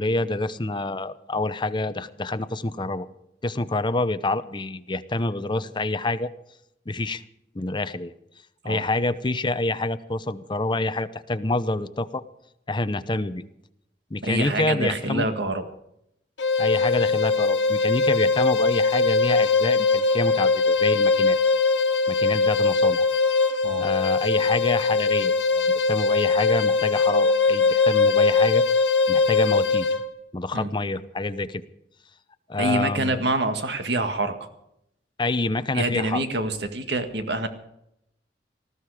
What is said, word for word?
هي درسنا أول حاجة دخ- دخلنا قسم كهرباء. قسم كهرباء بيتعلق بي- بيهتم بدراسة أي حاجة بفيشة، من الآخر يعني. أي اه. حاجة بفيشة، أي حاجة تتوصل بالكهرباء، أي حاجة بتحتاج مصدر للطاقة، إحنا بنهتم بيه. اي ميكانيكا حاجه بيهتموا، داخلها كهرباء. أي حاجة داخلها كهرباء. ميكانيكا بيهتموا بأي حاجة ليها أجزاء ميكانيكية متعددة زي الماكينات، الماكينات بتاعت المصانع. اه. آه، أي حاجة حرارية بيهتموا بأي حاجة محتاجة حرارة، أي بيهتموا بأي حاجة محتاجة مواتير، مضخات مم. مية، حاجات زي كده. اي مكنه آم، بمعنى اصح فيها حركه، أي مكنة فيها فيها ديناميكا حركة. واستاتيكا، يبقى